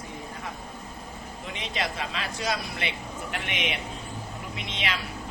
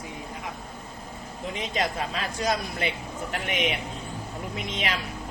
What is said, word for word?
สี่นะครับตัวนี้จะสามารถเชื่อมเหล็กสแตนเลสอลูมิเนียม